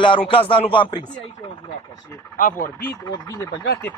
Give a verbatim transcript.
Le aruncați, dar nu v-am prins. A vorbit, ori bine băgate.